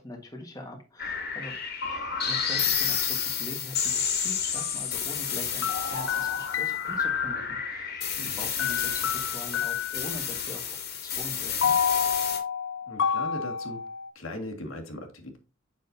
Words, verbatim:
Natürlich ja. Also, das sollte ich dann auch so die Gelegenheit, dieses Team schaffen, also ohne gleich ein erstes Gespräch anzukündigen. Und baut man solche Rituale auf, ohne dass sie auch gezwungen werden. Und plane dazu kleine gemeinsame Aktivitäten.